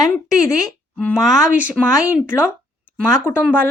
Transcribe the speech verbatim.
అలాంటిది మా విష మా ఇంట్లో మా కుటుంబాల్లో